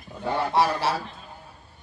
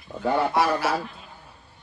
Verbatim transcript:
Saudara Pardan